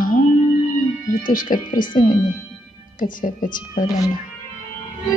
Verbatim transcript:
A, že tu už kad prisimeni, kad čia apie Čipoliną.